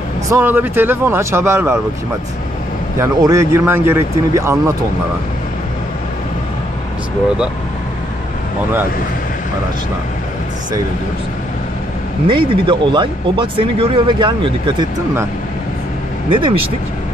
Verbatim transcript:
Sonra da bir telefon aç, haber ver bakayım hadi. Yani oraya girmen gerektiğini bir anlat onlara. Biz bu arada manuel bir araçla evet, seyrediyoruz. Neydi bir de olay? O bak seni görüyor ve gelmiyor. Dikkat ettin mi? Ne demiştik?